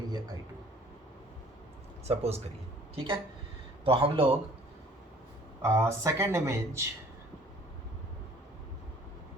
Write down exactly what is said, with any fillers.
ये आई to suppose करिए, ठीक है। तो हम लोग सेकेंड इमेज